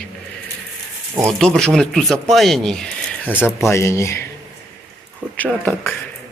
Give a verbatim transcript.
О, добре, що вони тут запаяні, запаяні. Хоча так...